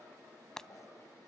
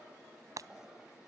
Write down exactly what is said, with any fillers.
(no speech)